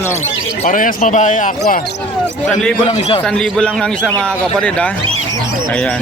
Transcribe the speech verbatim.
No. Parehas babae aqua. one thousand lang isa. one thousand lang ang isa mga kapatid ha. Ayan.